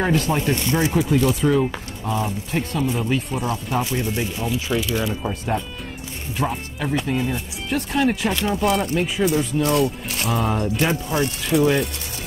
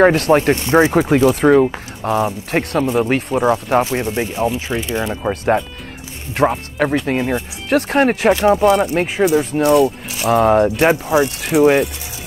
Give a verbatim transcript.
I just like to very quickly go through, um, take some of the leaf litter off the top. We have a big elm tree here, and of course that drops everything in here. Just kind of check up on it, make sure there's no uh, dead parts to it.